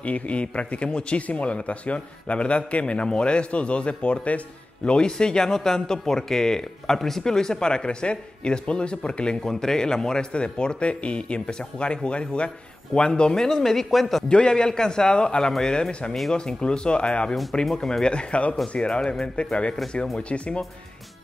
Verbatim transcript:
y, y practiqué muchísimo la natación. La verdad que me enamoré de estos dos deportes. Lo hice ya no tanto porque al principio lo hice para crecer y después lo hice porque le encontré el amor a este deporte y, y empecé a jugar y jugar y jugar. Cuando menos me di cuenta, yo ya había alcanzado a la mayoría de mis amigos, incluso eh, había un primo que me había dejado considerablemente, que había crecido muchísimo.